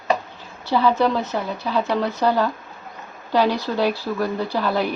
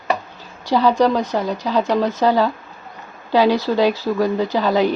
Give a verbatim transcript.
चहाचा मसाला चहाचा मसाला त्याने सुद्धा एक सुगंध चहाला